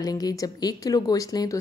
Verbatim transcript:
लेंगे। जब एक किलो गोश्त लें तो